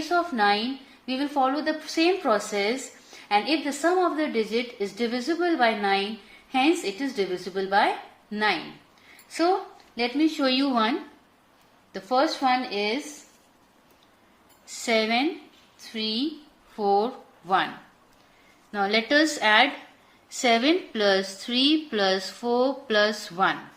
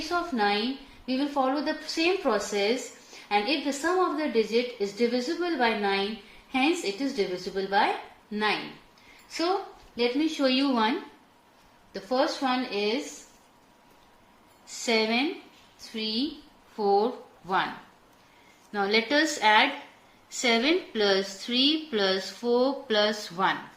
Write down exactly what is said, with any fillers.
case of nine, we will follow the same process, and if the sum of the digit is divisible by nine, hence it is divisible by nine. So let me show you one. The first one is seven, three, four, one. Now let us add seven plus three plus four plus one.